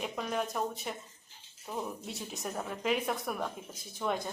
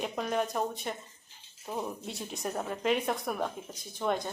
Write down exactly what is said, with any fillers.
એ પણ લેવા જવું છે તો બીજી ટી શર્ટ આપણે પહેરી શકશું, બાકી પછી જોવાઈ જશે.